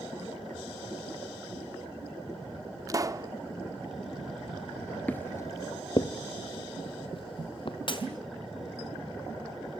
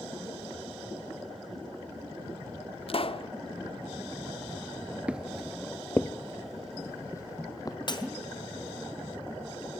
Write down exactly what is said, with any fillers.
(no speech)